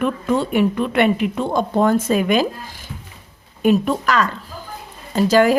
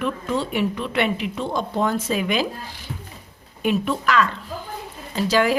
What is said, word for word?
to two into twenty two upon seven into R. आणि ज्यावेळी